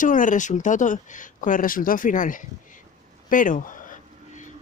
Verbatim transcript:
con el resultado, con el resultado final. Pero